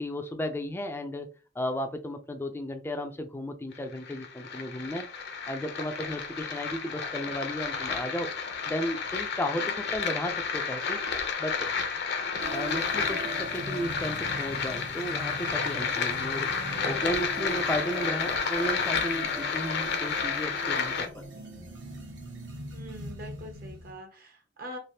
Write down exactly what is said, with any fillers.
कि वो सुबह गई है एंड अ, वहाँ पे तुम अपना दो तीन घंटे आराम से घूमो, तीन चार घंटे जितना भी तुम्हें घूमना है एंड जब तुम्हारे पास नोटिफ़िकेशन आएगी कि बस चलने वाली है एंड तुम आ जाओ, देन तुम चाहो तो कुछ टाइम बढ़ा सकते हो पैसे, बट अ, मोस्टली कोशिश करते हैं कि उस टाइम पे पहुँच जाओ, तो वहाँ पे काफ़ी हेल्पफुल है। और ऑफलाइन इसलिए जो फ़ायदेमंद रहा है, ऑनलाइन शॉपिंग इतनी हम कोई चीज़ें एक्सप्लोर नहीं कर पाते। हुँ, बिल्कुल सही कहा। अ